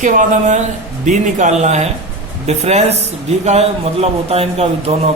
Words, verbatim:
इसके बाद हमें डी निकालना है। डिफरेंस डी का मतलब होता है इनका दोनों